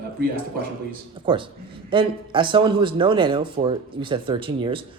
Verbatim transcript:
Uh, Bree, ask the question, please. Of course. And as someone who has known Nano for, you said thirteen years,